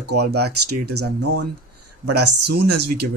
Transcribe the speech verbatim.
callback state is unknown, but as soon as we give it